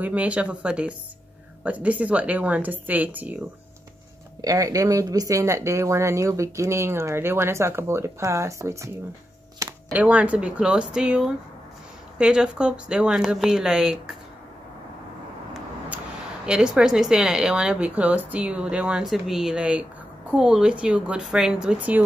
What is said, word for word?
We may shuffle for this, but this is what they want to say to you. Alright, they may be saying that they want a new beginning, or they want to talk about the past with you. They want to be close to you. Page of Cups, they want to be like, yeah, this person is saying that they want to be close to you. They want to be like cool with you, good friends with you.